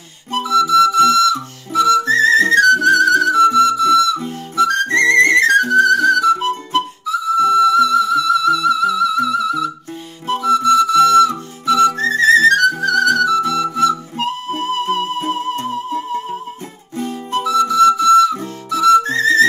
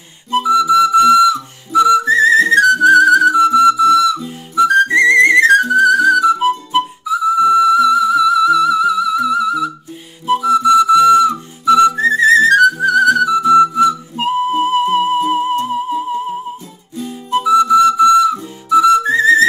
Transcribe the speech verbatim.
(no speech)